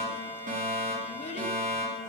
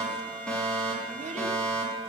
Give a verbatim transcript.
(no speech)